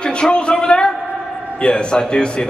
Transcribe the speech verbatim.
controls over there? Yes, I do see